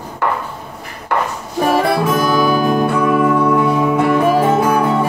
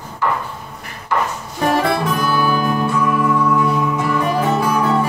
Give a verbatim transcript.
(no speech)